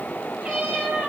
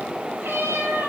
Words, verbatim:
(no speech)